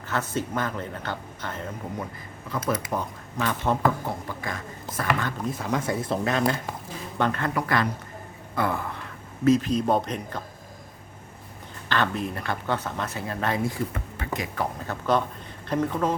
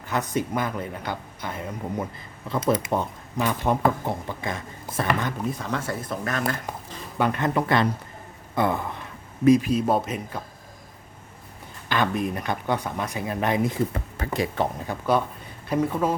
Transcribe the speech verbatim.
คลาสสิกมากเลยนะครับอ่าเห็นไหมผมหมดแล้วก็เปิดปอกมาพร้อมกับกล่องปากกาสามารถแบบนี้สามารถใส่ได้สองด้านนะบางท่านต้องการเอ่อ บี พี ball pen กับ อาร์ บี นะครับก็สามารถใช้งานได้นี่คือแพ็กเกจกล่องนะครับก็ใครมีข้อ